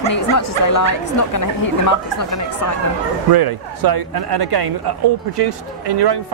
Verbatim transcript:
Eat as much as they like. It's not going to heat them up. It's not going to excite them. Really? So, and, and again, all produced in your own